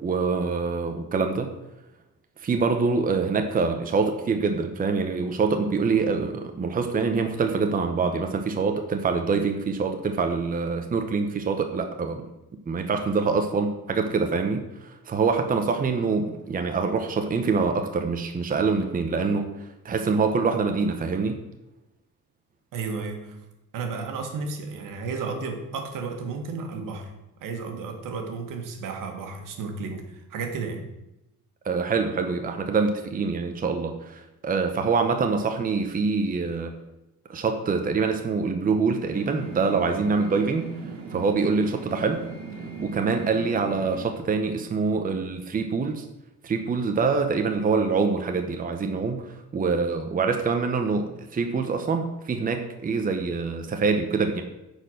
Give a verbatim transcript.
و- والكلام ده. في برضو آه، هناك شواطئ كتير جدا، فاهم يعني. وشواطئ بيقول لي آه، ملاحظته يعني ان هي مختلفه جدا عن بعض. يعني مثلا في شواطئ تنفع للدايفنج، في شواطئ تنفع للسنوركلينج، في شواطئ لا آه، ما ينفعش تنزلها اصلا، حاجات كده فاهمني. فهو حتى نصحني انه يعني اروح شاطئين فيما اكتر، مش مش اقل من اتنين، لانه تحس ان هو كل واحده مدينه، فاهمني. ايوه ايوه. انا بقى انا اصلا نفسي يعني عايز اقضي اكتر وقت ممكن على البحر، عايز اقضي اكتر وقت ممكن في السباحه، بحر، سنوركلينج، حاجات كده يعني. آه، حلو حلو، يبقى احنا كده متفقين يعني ان شاء الله. آه، فهو عامه نصحني في آه، شط تقريبا اسمه البلو هول تقريبا، ده لو عايزين نعمل دايفنج. فهو بيقول لي الشط ده حلو. وكمان قال لي على شط تاني اسمه الثري بولز. ثري بولز ده تقريبا اللي هو العوم والحاجات دي، لو عايزين نعوم. و... وعرفت كمان منه انه ثري بولز اصلا في هناك ايه زي سفاري وكده يعني.